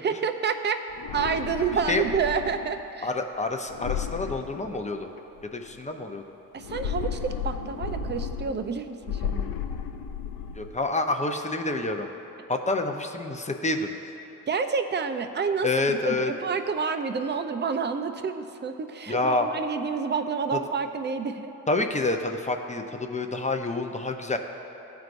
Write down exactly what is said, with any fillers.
Aydınlandı. Şey, ara, arası, arasında da dondurma mı oluyordu? Ya da üstünden mi oluyordu? E sen havuç dilip baklavayla karıştırıyor olabilir misin şu an? Yok, ha, ha, havuç dilimi de biliyorum. Hatta ben havuç dilimi Nusret'te yedim. Gerçekten mi? Ay nasıl? Evet, evet. Bir farkı var mıydı? Ne olur bana anlatır mısın? Ya. Hani yediğimiz baklavadan tadı, farkı neydi? Tabii ki de tadı farklıydı. Tadı böyle daha yoğun, daha güzel.